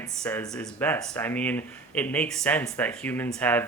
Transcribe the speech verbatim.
says is best. I mean, it makes sense that humans have